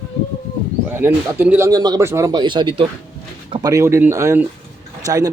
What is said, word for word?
Ayan, at hindi lang yan mga kabers, meron pang isa dito. Kapareho din, ayan, China